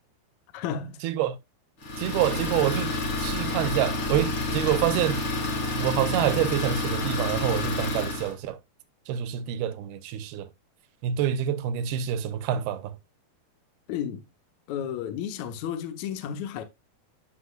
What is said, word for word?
结果结果结果我就去看一下，喂，结果发现我好像还在非常远的地方，然后我就尴尬的笑笑。这就是第一个童年趣事了。你对于这个童年趣事有什么看法吗？嗯，呃，你小时候就经常去海